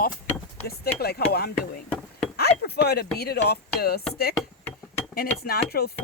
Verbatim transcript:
off the stick like how I'm doing. I prefer to beat it off the stick in its natural form.